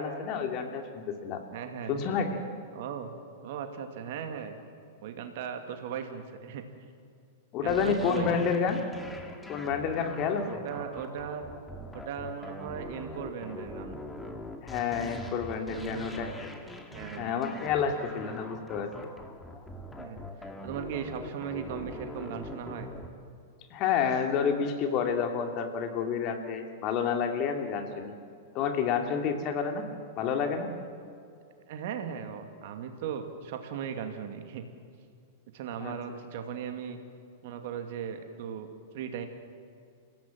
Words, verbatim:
আছে না ওই গানটা শুনতেছিলাম। হ্যাঁ, হ্যাঁ। শুনছো নাকি? ও, ও আচ্ছা, আচ্ছা। হ্যাঁ, হ্যাঁ। ওই গানটা তো সবাই শুনছে। ওটা জানি কোন ব্যান্ডের গান? কোন ব্যান্ডের গান খেয়াল আছে? ওটা ওটা ওটা মনে হয় এন ফোর ব্যান্ডের গান। হ্যাঁ, এন ফোর ব্যান্ডের গান ওটা। হ্যাঁ, আমার খেয়াল আসতেছিল না, বুঝতে পারছি। তোমার কি সবসময় কি কম বেশি এরকম গান শোনা হয়? হ্যাঁ, ধরো বৃষ্টি পড়ে যখন, তারপরে গভীর রাতে ভালো না লাগলে আমি গান শুনি। তোমার কি গান শুনতে ইচ্ছা করে না? ভালো লাগে না? হ্যাঁ, হ্যাঁ। ও, আমি তো সবসময়ই গান শুনি। বুঝছো না, আমার আচ্ছা। হচ্ছে যখনই আমি মনে করো যে একটু ফ্রি টাইম